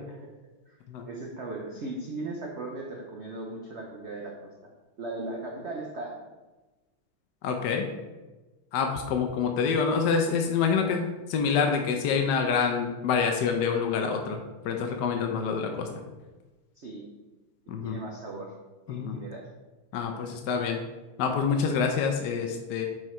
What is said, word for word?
Ajá. Ese está bueno. Sí, si vienes a Colombia, te recomiendo mucho la comida de la costa. La de la capital está. Ok. Ah, pues como, como te digo, ¿no? O sea, es, es- imagino que es similar de que sí hay una gran variación de un lugar a otro, pero entonces recomiendas más lo de la costa. Sí, tiene Ujú, más sabor en ujú. general. Ah, pues está bien. No, pues muchas gracias. Este,